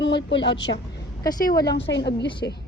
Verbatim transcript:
Mall pull out siya. Kasi walang sign of use eh.